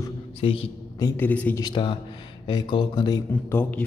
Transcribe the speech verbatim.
sei que tem interesse aí de estar é, colocando aí um toque